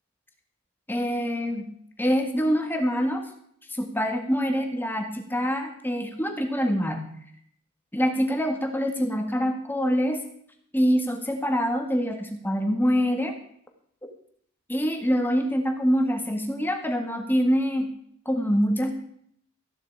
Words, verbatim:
Eh, es de unos hermanos, sus padres mueren, la chica, eh, es una película animada. La chica le gusta coleccionar caracoles y son separados debido a que su padre muere y luego ella intenta como rehacer su vida, pero no tiene como muchas